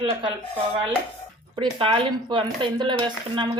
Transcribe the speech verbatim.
కలుపుకోవాలి. ఇప్పుడు ఈ తాలింపు అంతా ఇందులో వేసుకున్నాము.